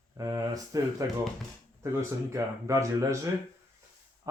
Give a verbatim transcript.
styl tego, tego rysownika bardziej leży.